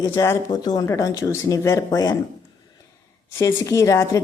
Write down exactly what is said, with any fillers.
జారిపోతూ ఉండడం చూసి నివ్వెరపోయాను. శశికి రాత్రి